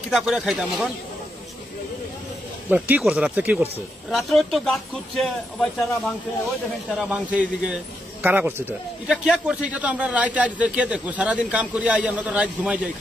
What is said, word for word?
কিতাব করে খাইতাম এখন কি করছে রাত্রে কি করছে রাত্রে তো গাছ খুঁজছে ওই চারা ভাঙছে ওই দেখেন চারা ভাঙছে এইদিকে কারা করছে এটা এটা কে করছে এটা তো আমরা রাইতে কে দেখবো সারাদিন কাম করি আই আমরা তো রাত ঘুমাই যাই।